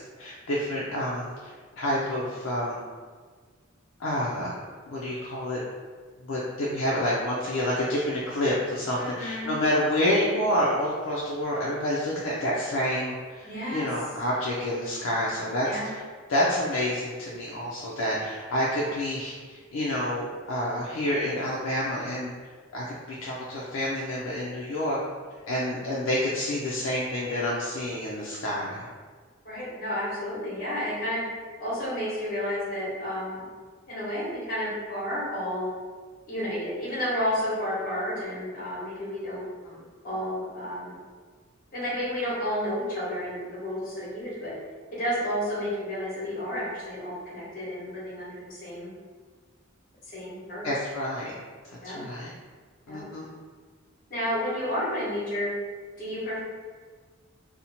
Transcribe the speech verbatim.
different um, type of um, uh, what do you call it? What did we have it like one for you, like a different eclipse or something. No matter where you are all across the world, everybody's looking at that same, you know, object in the sky. So that's that's amazing to me also that I could be, you know, uh, here in Alabama and I could be talking to a family member in New York and and they could see the same thing that I'm seeing in the sky. That's right. That's right. Mhm.